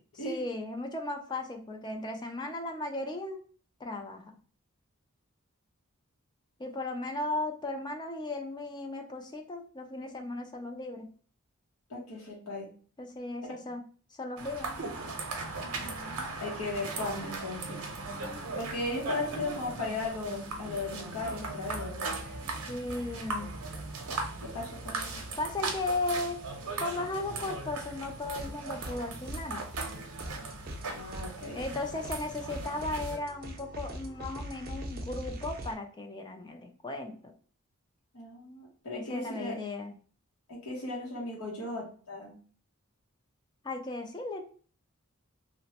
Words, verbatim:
Sí, es mucho más fácil porque entre semana la mayoría trabaja. Y por lo menos tu hermano y el, mi, mi esposito, los fines de semana son los libres. Para que sepáis. Pues sí, esos son, son los libres. Hay que ver cuándo entonces. Porque es fácil como para ir a los, a los carros, ¿sabes? Sí. ¿Qué pasa con eso? Pasa que como es algo costoso, no todo el mundo pudo al final. Entonces se necesitaba, era un poco, más o menos un grupo para que dieran el descuento. No, pero hay que, decirle, hay que decirle a nuestro amigo Jota. Hay que decirle.